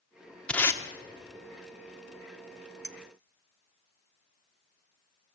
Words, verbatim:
(no speech)